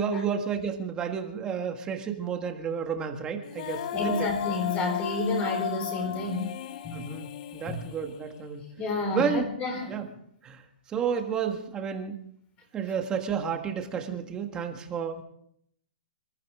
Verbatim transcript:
You also, I guess, value uh, friendship more than ro- romance, right? I guess, isn't it? Exactly, exactly. Even I do the same thing. Hmm. That's good. That's, I mean, Yeah, well, but uh, yeah. So it was, I mean, it was such a hearty discussion with you. Thanks for